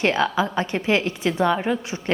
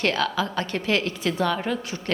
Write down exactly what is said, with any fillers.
A K P iktidarı Kürtleri